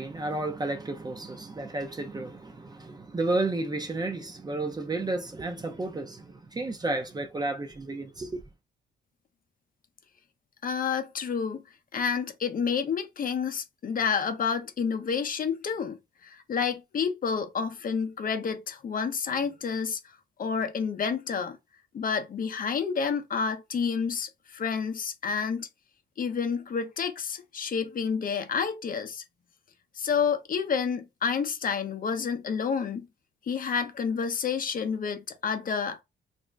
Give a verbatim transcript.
are all collective forces that helps it grow. The world needs visionaries, but also builders and supporters. Change thrives where collaboration begins. Uh, true, and it made me think s- that about innovation too. Like people often credit one scientist or inventor, but behind them are teams, friends, and even critics shaping their ideas. So even Einstein wasn't alone. He had conversation with other